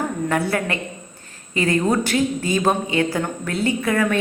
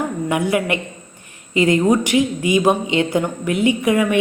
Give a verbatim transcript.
நல்லெண்ணெய். இதை ஊற்றி தீபம் ஏற்றணும். வெள்ளிக்கிழமை